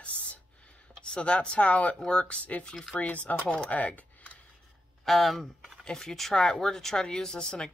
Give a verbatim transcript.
this. So that's how it works if you freeze a whole egg. Um, if you try, were to try to use this in a